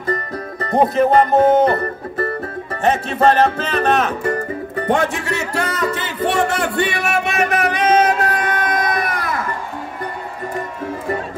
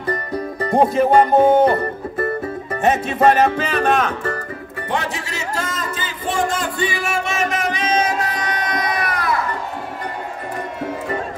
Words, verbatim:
porque o amor é que vale a pena. Pode gritar quem for da Vila Madalena!